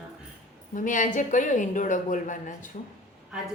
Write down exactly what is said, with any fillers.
Mummy આજે કયો હિંડોળો બોલવાના છો?